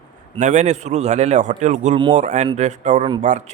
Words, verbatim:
नव्याने सुरू झालेल्या हॉटेल गुलमोहर अँड रेस्टॉरंट बारचे